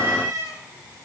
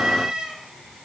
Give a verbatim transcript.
(no speech)